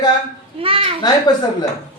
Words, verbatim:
का नाही पसरलं